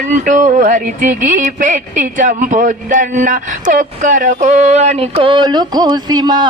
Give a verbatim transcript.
అంటూ అరిచిగి పెట్టి చంపొద్దన్న కొక్కరకో అని కోలు కూసి మా